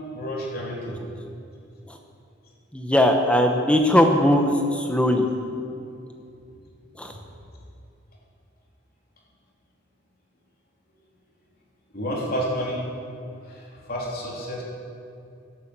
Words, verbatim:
Rush everything. Yeah, and nature moves slowly. We want fast money, fast success,